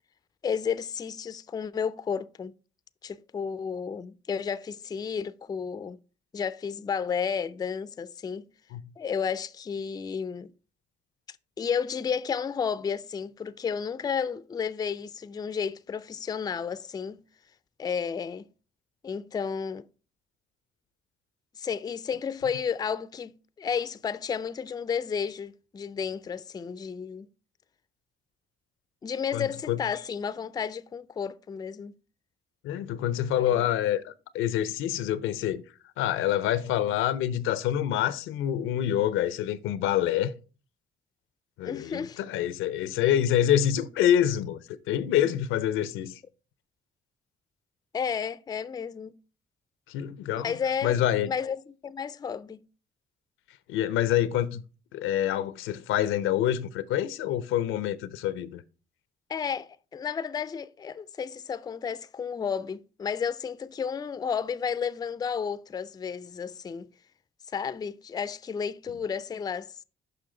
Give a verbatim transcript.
exercícios com o meu corpo. Tipo, eu já fiz circo, já fiz balé, dança, assim. Eu acho que. E eu diria que é um hobby, assim, porque eu nunca levei isso de um jeito profissional, assim. É, então, se- e sempre foi algo que, é isso, partia muito de um desejo de dentro, assim, de, de me Quando, exercitar, quando, assim, uma vontade com o corpo mesmo. né? Então, quando você falou ah, é, exercícios, eu pensei, ah, ela vai falar meditação no máximo um yoga, aí você vem com balé. Eita, isso é, isso é, isso é exercício mesmo. Você tem mesmo de fazer exercício. É, é mesmo. Que legal. Mas Mas é, vai, mas assim que é mais hobby. e- mas aí, quanto é algo que você faz ainda hoje com frequência ou foi um momento da sua vida? É, na verdade, eu não sei se isso acontece com um hobby, mas eu sinto que um hobby vai levando a outro às vezes, assim, sabe? Acho que leitura, sei lá.